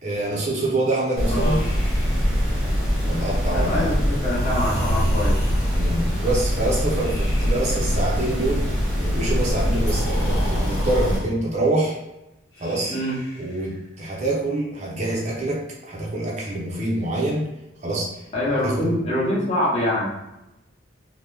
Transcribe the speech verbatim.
En så, så då det handlar det om بس فاصله في خلال الساعتين دول مش هما ساعتين بس مضطر انك انت تروح خلاص وهتاكل هتجهز اكلك هتاكل اكل مفيد معين خلاص. ايوه الروتين الروتين صعب يعني